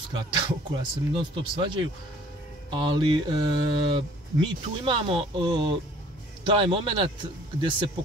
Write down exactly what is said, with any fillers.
koja se non stop svađaju, ali e, mi tu imamo e, taj moment gdje se